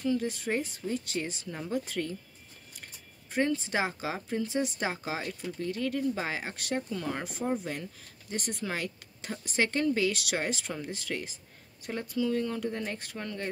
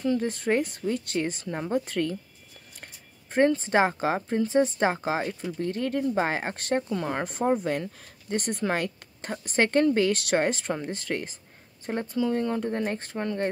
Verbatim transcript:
in this race, which is number three, Prince Dhaka, Princess Dhaka. It will be ridden by Akshay Kumar for win. This is my th second base choice from this race. So let's moving on to the next one, guys.